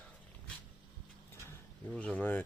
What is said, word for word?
І вже навіть